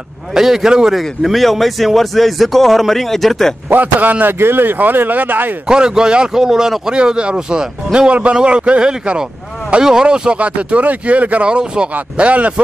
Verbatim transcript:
ayay kala wareegeen nimiyow maysin warsiday zako hormarin ajirta waa taqaana geelay xoolaha laga dhacay kore gooyaalka u luleen qoryahooda aruusadaan nin walbana wuxuu ka heli karo ayuu hore u soo qaatay tooreeyki heli karo hore u soo qaatay dagaalna